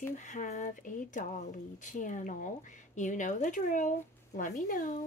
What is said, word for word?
to have a Dolly channel. You know the drill. Let me know.